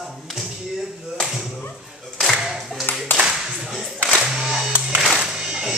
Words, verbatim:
Give love.